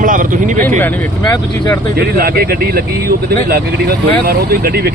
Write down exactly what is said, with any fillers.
ਹਮਲਾਵਰ ਤੁਸੀਂ ਨਹੀਂ ਵੇਖੇ? ਮੈਂ ਨਹੀਂ ਵੇਖੀ, ਮੈਂ ਦੂਜੀ ਸਾਈਡ ਤੇ ਜਿਹੜੀ ਲਾਗੇ ਗੱਡੀ ਲੱਗੀ ਉਹ ਕਿਤੇ ਵੀ ਲਾਗੇ ਗੱਡੀ ਦਾ ਗੋਲੀ ਮਾਰੋ ਤੁਸੀਂ ਗੱਡੀ